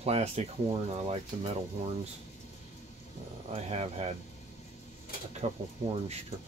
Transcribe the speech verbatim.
plastic horn. I like the metal horns. Uh, I have had a couple horns stripped